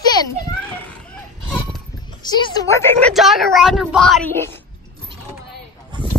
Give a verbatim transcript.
Kristen! She's whipping the dog around her body.